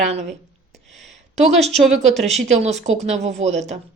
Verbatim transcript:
Тогаш човекот решително скокна во водата.